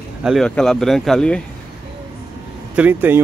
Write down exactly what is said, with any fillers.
Ali, ó, aquela branca ali. trinta e um.